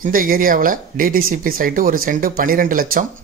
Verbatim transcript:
இந்த ஏரியாவில் DTCP site ஒரு சென்ட் பன்னிரெண்டு லட்சம்.